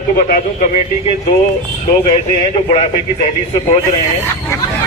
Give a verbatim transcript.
आपको बता दूं, कमेटी के दो लोग ऐसे हैं जो बुढ़ापे की दहलीज पे पहुंच रहे हैं।